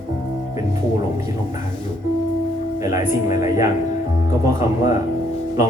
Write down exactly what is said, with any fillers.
เป็นผู้หลงทิศหลงทางอยู่หลายๆสิ่งหลายๆอย่างก็เพราะคำว่าลอง